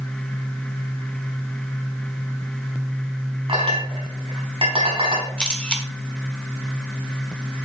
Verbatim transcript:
(no speech)